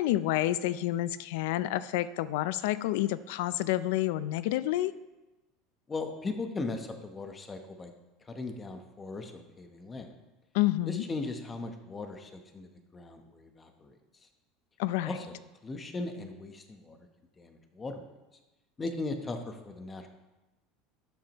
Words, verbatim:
Many ways that humans can affect the water cycle, either positively or negatively? Well, people can mess up the water cycle by cutting down forests or paving land. This Hmm. changes how much water soaks into the ground or evaporates. Also, Right. pollution and wasting water can damage waterways, making it tougher for the natural.